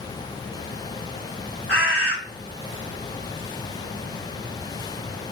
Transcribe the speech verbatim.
(no speech)